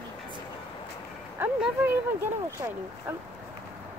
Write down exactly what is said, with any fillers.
I'm never even getting a shiny. I'm